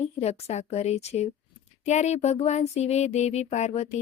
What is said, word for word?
રક્ષા કરે છે। ત્યારે ભગવાન શિવે દેવી પાર્વતી